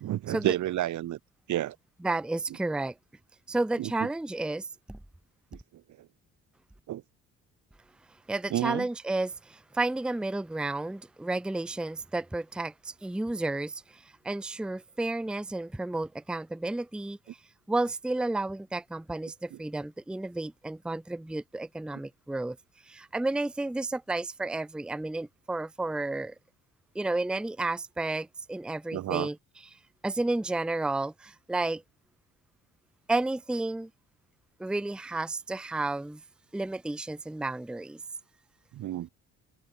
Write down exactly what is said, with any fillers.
So That they the rely on it. Yeah. that is correct. So the challenge is Yeah, the Mm-hmm. challenge is finding a middle ground, regulations that protect users, ensure fairness, and promote accountability, while still allowing tech companies the freedom to innovate and contribute to economic growth. I mean, I think this applies for every. I mean, in, for for you know, in any aspects, in Uh-huh. everything, as in in general, like anything really has to have limitations and boundaries. Mm.